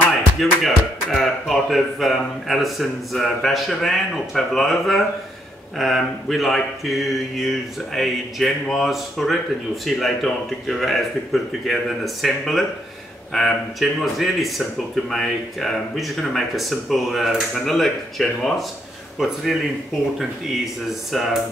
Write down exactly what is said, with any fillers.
Hi, here we go. Uh, part of um, Alison's uh, Vacherin or Pavlova. Um, we like to use a genoise for it, and you'll see later on to, as we put it together and assemble it. Um, genoise is really simple to make. Um, we're just going to make a simple uh, vanilla genoise. What's really important is, is um,